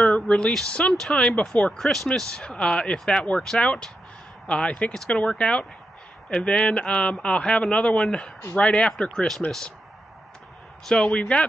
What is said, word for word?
Released sometime before Christmas, uh, if that works out. Uh, I think it's going to work out. And then um, I'll have another one right after Christmas. So we've got